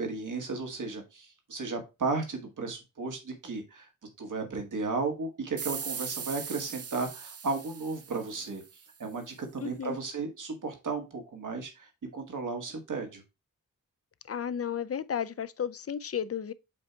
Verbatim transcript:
experiências, ou seja, você já parte do pressuposto de que tu vai aprender algo e que aquela conversa vai acrescentar algo novo para você. É uma dica também para Uhum. você suportar um pouco mais e controlar o seu tédio. Ah, não, é verdade, faz todo sentido, vi